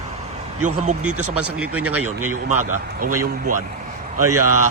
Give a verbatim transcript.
yung hamog dito sa bansang Lithuania ngayon, ngayong umaga o ngayong buwan ay uh,